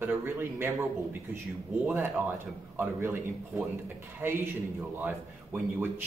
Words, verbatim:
that are really memorable because you wore that item on a really important occasion in your life when you achieved